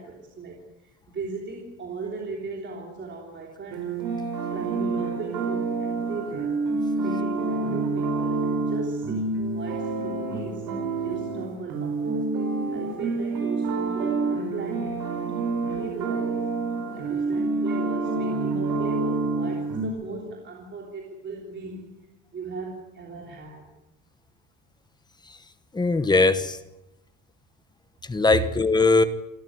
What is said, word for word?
helps me. Visiting all the little towns around my country, trying local food everywhere, meeting random people, and just seeing what stories you stumble upon. I feel like those small unplanned adventures give life a different flavor. Speaking of flavor, what's the most unforgettable meal you have ever had? Mm, yes, like uh,